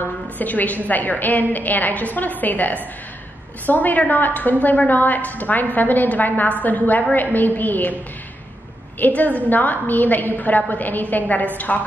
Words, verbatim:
um, situations that you're in. And I just want to say this, soulmate or not, twin flame or not, divine feminine, divine masculine, whoever it may be, it does not mean that you put up with anything that is toxic